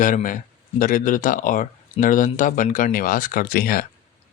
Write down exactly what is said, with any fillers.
घर में दरिद्रता और निर्धनता बनकर निवास करती है।